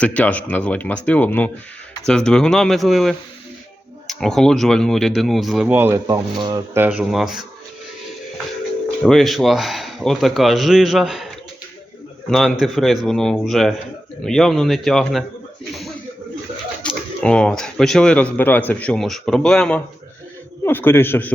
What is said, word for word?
це тяжко назвати мастилом. Ну, це з двигуна ми злили. Охолоджувальну рідину зливали, там е, теж у нас вийшла отака жижа. На антифриз воно вже ну, явно не тягне. От. Почали розбиратися, в чому ж проблема. Ну, скоріше всього.